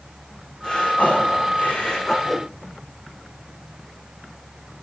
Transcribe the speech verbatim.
(no speech)